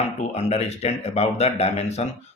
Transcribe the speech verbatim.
to understand about the dimension